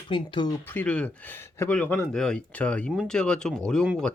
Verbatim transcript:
프린트 프리를 해보려고 하는데요. 자, 이 문제가 좀 어려운 것 같아요.